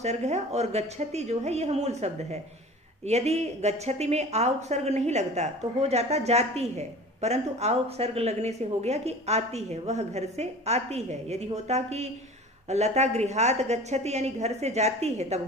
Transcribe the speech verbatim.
उपसर्ग है और गच्छति जो है यह मूल शब्द है। यदि गच्छति में आ उपसर्ग नहीं लगता तो हो जाता जाती है, परंतु आ उपसर्ग लगने से हो गया कि आती है, वह घर से आती है। यदि होता कि लता गृहात गच्छति यानी घर से जाती है तब